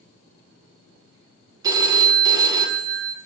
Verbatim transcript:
(no speech)